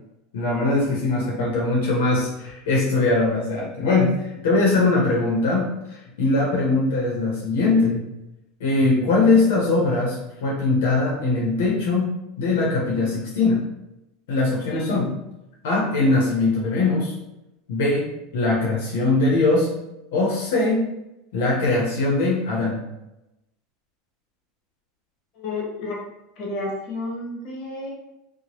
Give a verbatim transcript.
La verdad es que sí me hace falta mucho más estudiar obras de arte. Bueno, te voy a hacer una pregunta y la pregunta es la siguiente. Eh, ¿cuál de estas obras fue pintada en el techo de la Capilla Sixtina? Las opciones son A, el nacimiento de Venus, B, la creación de Dios o C, la creación de Adán. Eh, la creación de